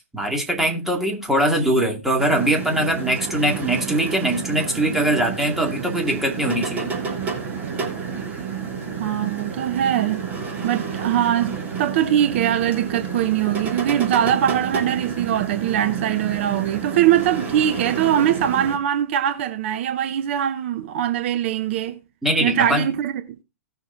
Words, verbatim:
बारिश का टाइम तो अभी थोड़ा सा दूर है, तो अगर अभी अपन अगर next to next next week या नेक्स्ट टू नेक्स्ट वीक अगर जाते हैं तो अभी तो कोई दिक्कत नहीं होनी चाहिए। हाँ वो तो है, बट हाँ तब तो ठीक है अगर दिक्कत कोई नहीं होगी, क्योंकि ज़्यादा पहाड़ों में डर इसी का होता है कि लैंडस्लाइड वगैरह हो गई तो फिर मतलब ठीक है। तो हमें सामान वामान क्या करना है, या वहीं से हम ऑन द वे लेंगे नहीं नहीं या नहीं, अपन ट्रैवलिंग फिर?